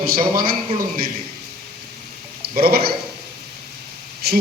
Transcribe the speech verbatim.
मुसलमानांकडून दिली. बरोबर आहे.